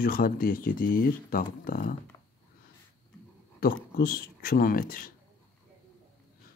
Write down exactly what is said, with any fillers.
yuxarıya gedir dağda doqquz kilometr.